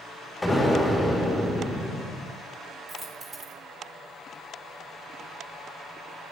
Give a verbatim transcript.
(no speech)